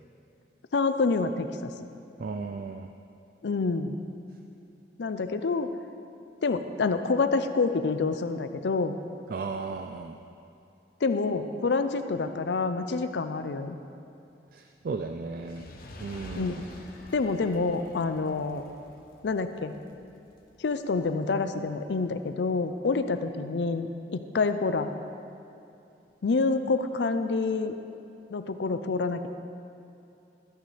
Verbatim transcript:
サンアントニオはテキサス。あうん。なんだけど、でもあの小型飛行機で移動するんだけど、あでもトランジットだから待ち時間はあるよね。そうだよね。うん。でもでもあのなんだっけ、ヒューストンでもダラスでもいいんだけど、降りた時に一回ほら入国管理のところ通らなきゃ。